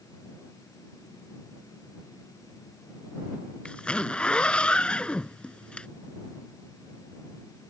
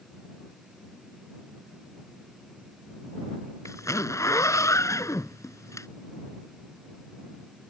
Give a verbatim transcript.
(no speech)